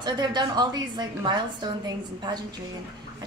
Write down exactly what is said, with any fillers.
So they've done all these like milestone things in pageantry, and I